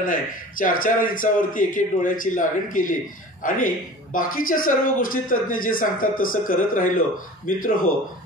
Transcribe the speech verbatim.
चार चार इंचावरती एक एक डोळ्याची लागण केली आणि बाकीच्या सर्व गोष्टी तज्ञ जे सांगतात तसं करत राहिलो. मित्र हो,